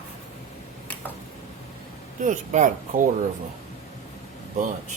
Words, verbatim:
Just about a quarter of a bunch.